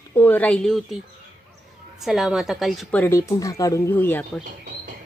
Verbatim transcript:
ओळ राहिली होती. चला मग आता कालची परडी पुन्हा काढून घेऊया आपण.